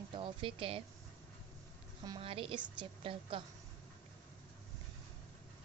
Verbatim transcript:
Topic है हमारे इस चैप्टर का।